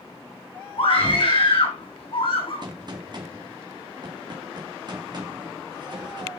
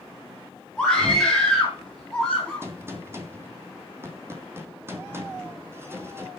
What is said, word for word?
(no speech)